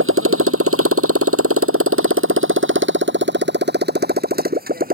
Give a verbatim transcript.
(no speech)